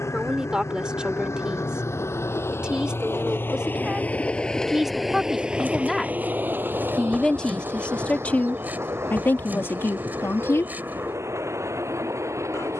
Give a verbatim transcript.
for only thoughtless children tease. He teased the little pussycat, he teased the puppy, even that. He even teased his sister too. I think he was a goof, don't you?